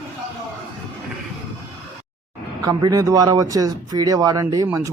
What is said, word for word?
company ద్వారా వచ్చే ఫీడే వాడండి, మంచి